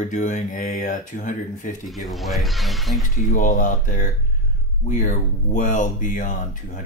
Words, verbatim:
We're doing a uh, two hundred fifty giveaway, and thanks to you all out there, we are well beyond two hundred.